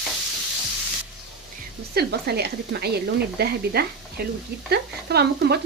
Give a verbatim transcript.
بصي البصله اخدت معايا اللون الذهبي ده حلو جدا. طبعا ممكن برضو